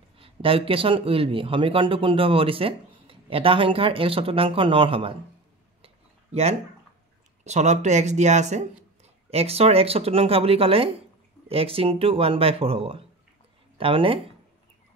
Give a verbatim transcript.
The equation will be সমীকৰণটো কোনটো হ'ব দিছে এটা সংখ্যাৰ x চতুৰ্থাংশ ন সমান ইয়াত চলকটো x দিয়া আছে x ৰ x চতুৰ্থাংশ বুলি ক'লে x into one by four হ'ব তাৰমানে